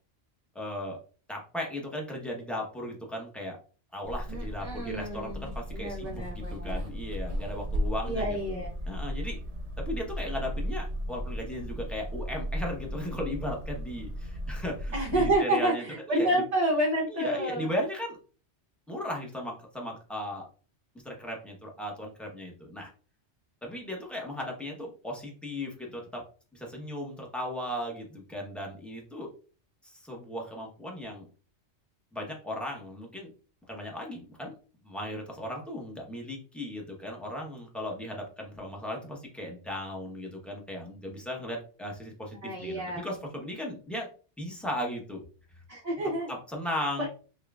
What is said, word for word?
Eee, capek gitu kan kerja di dapur gitu kan, kayak tahulah kerja di dapur di restoran tuh kan Mhm, pasti kayak bener sibuk bener gitu bener. kan iya, nggak ada waktu luangnya Iya gitu. iya. Heeh, jadi tapi dia tuh kayak ngadapinnya walaupun gajinya juga kayak U-M-R gitu kan kalau diibaratkan di di serialnya itu kan iya Bener dib tuh bener iya iya tuh. dibayarnya kan murah gitu sama k sama, eee, Mister Crab-nya itu, eee, tuan Crab-nya itu. Nah, tapi dia tuh kayak menghadapinya tuh positif gitu, tetap bisa senyum, tertawa gitu kan, dan ini tuh sebuah kemampuan yang banyak orang mungkin bukan banyak lagi, bahkan mayoritas orang tuh nggak miliki gitu kan. Orang kalau dihadapkan sama masalah itu pasti kayak down gitu kan, kayak nggak bisa ngelihat, eee, sisi Ah, positifnya gitu. Tapi iya. kalau SpongeBob ini kan dia bisa gitu, tetap Pe senang.